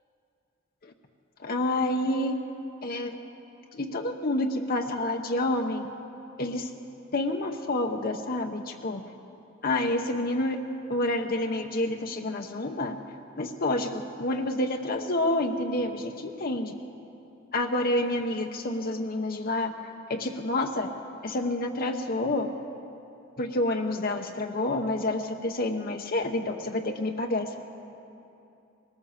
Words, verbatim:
Aí, é, e todo mundo que passa lá de homem, eles têm uma folga, sabe? Tipo, ah, esse menino, o horário dele é meio-dia, ele tá chegando às uma, mas, poxa, o ônibus dele atrasou, entendeu? A gente entende. Agora eu e minha amiga, que somos as meninas de lá, é tipo, nossa, essa menina atrasou porque o ônibus dela estragou, mas era só ter saído mais cedo, então você vai ter que me pagar essa.